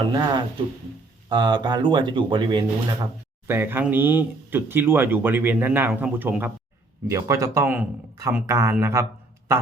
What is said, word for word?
ก่อนหน้าจุดการรั่วจะอยู่บริเวณนู้นนะครับแต่ครั้งนี้จุดที่รั่วอยู่บริเวณด้านหน้าของท่านผู้ชมครับเดี๋ยวก็จะต้องทำการนะครับ